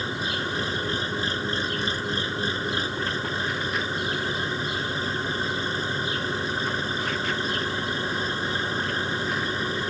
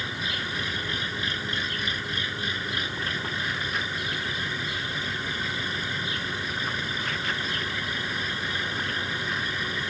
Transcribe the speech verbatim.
(no speech)